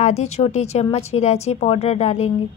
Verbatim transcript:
आधी छोटी चम्मच इलायची पाउडर डालेंगे।